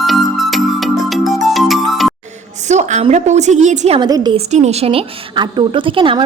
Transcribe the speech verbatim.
So আমরা পৌঁছে গিয়েছি আমাদের ডেস্টিনেশনে। আর টোটো থেকে নামার